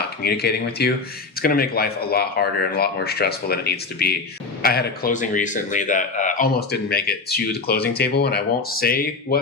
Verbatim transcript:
not communicating with you, it's going to make life a lot harder and a lot more stressful than it needs to be. I had a closing recently that uh, almost didn't make it to the closing table, and I won't say what